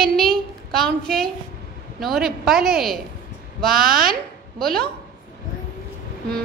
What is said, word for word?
ఎన్ని కౌంట్ చేయి, నోరు ఇప్పాలి. వన్ బోలో.